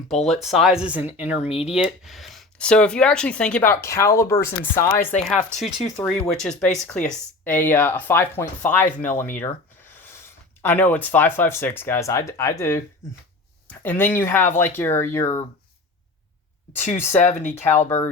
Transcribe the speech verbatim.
bullet sizes and intermediate. So if you actually think about calibers and size, they have two twenty-three, which is basically a, a, a five point five millimeter. I know it's five five six, guys. I, I do. And then you have like your, your two seventy caliber